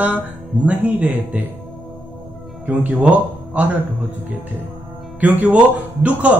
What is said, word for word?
नहीं रहते, क्योंकि वो अलर्ट हो चुके थे, क्योंकि वो दुख